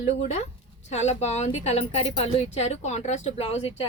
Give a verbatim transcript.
పళ్ళు కూడా చాలా బాగుంది, కలంకారీ పళ్ళు ఇచ్చారు, కాంట్రాస్ట్ బ్లౌజ్ ఇచ్చారు.